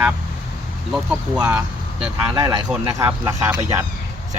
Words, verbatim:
ครับรถครอบครัวเดินทางได้หลายคนนะครับราคาประหยัดแส